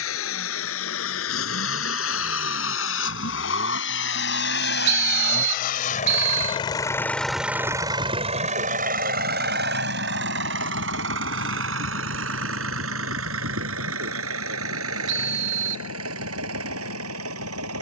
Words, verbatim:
(no speech)